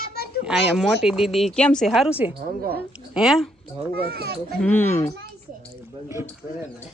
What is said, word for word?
અહીંયા મોટી દીદી કેમ છે? સારું છે હે? હમ